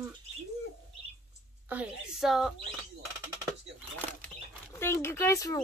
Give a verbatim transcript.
Okay, so thank you guys for